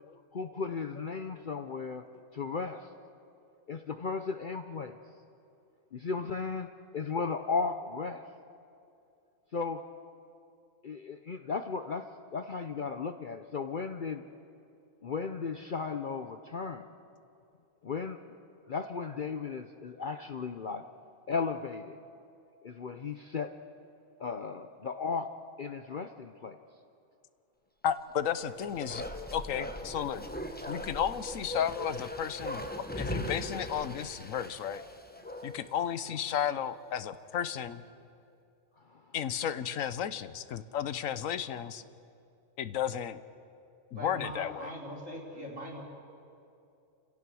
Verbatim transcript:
who put his name somewhere to rest. It's the person and place. You see what I'm saying? It's where the ark rests. So it, it, that's what that's that's how you got to look at it. So when did when did Shiloh return? When that's when David is, is actually like elevated, is when he set uh, the ark in its resting place. I, but that's the thing is, okay, so look, you can only see Shiloh as a person, if you're basing it on this verse, right? You can only see Shiloh as a person in certain translations, because other translations, it doesn't word it that way.